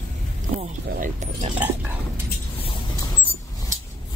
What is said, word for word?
Oh, really put that back.